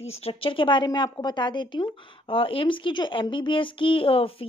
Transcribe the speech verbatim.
Fees structure के बारे में आपको बता देती हूँ। एम्स की जो एमबीबीएस की फीस